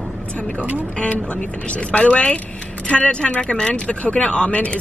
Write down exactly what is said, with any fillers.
Time to go home and let me finish this. By the way, ten out of ten recommend. The coconut almond is